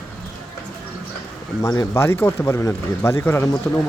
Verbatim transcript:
মানে বাড়ি করতে পারবেন আর কি, বাড়ি করার মতন